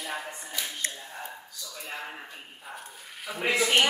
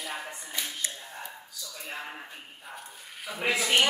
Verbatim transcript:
Malakas na naman siya lahat. So, kailangan natin itago. Pag